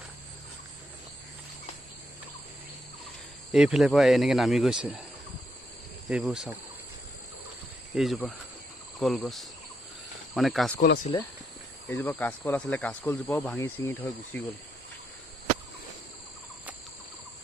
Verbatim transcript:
এইফালে পৰা এনেকৈ নামি গৈছে। এইবোৰ চাওক, এইজোপা কলগছ মানে কাচকল আছিলে, এইজোপা কাচকল আছিলে, কাচকলজোপাও ভাঙি চিঙি থৈ গুচি গ'ল।